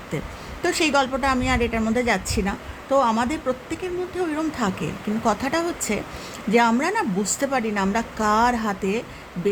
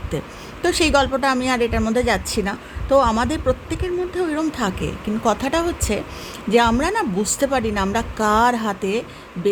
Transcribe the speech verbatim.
তো সেই গল্পটা আমি আর এটার মধ্যে যাচ্ছি না। তো আমাদের প্রত্যেকের মধ্যে ওইরকম থাকে, কিন্তু কথাটা হচ্ছে যে আমরা না বুঝতে পারি না আমরা কার হাতে